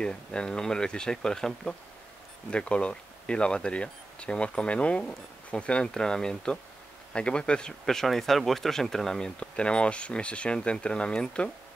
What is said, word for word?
en el número dieciséis, por ejemplo, de color y la batería. Seguimos con menú, función de entrenamiento. Aquí podéis personalizar vuestros entrenamientos. Tenemos mis sesiones de entrenamiento